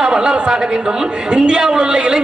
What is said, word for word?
வல்லரசாக வேண்டும். இந்தியாவில் உள்ள இளைஞர்கள்